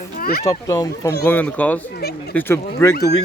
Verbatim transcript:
to stop them from going on the cars. Is to break the wing.